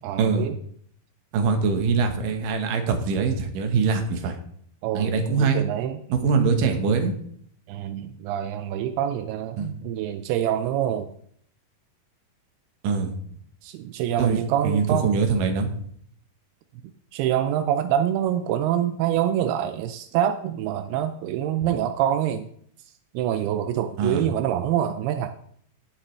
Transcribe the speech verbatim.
Ờ, biết. thằng hoàng tử Hy Lạp hay, hay là Ai Cập gì đấy, chả nhớ, Hy Lạp thì phải. Anh ấy Ồ, đấy cũng biết hay, rồi đấy. nó cũng là đứa trẻ mới đấy. Ừ. Rồi ờ, Mỹ có gì ta? Ừ. Gì Saigon đúng không? Ừ. Saigon hình tôi như hình có như tôi không có nhớ thằng đấy lắm. Saigon nó phong cách đánh nó của nó khá giống như lại Stab mà nó kiểu nó nhỏ con ấy, nhưng mà dựa vào kỹ thuật dưới nhưng mà À, nó mỏng quá mấy thằng.